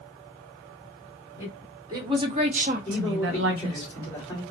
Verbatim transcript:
It, it was a great shock to me that like this.